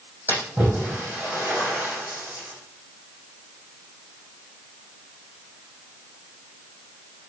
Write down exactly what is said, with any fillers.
(no speech)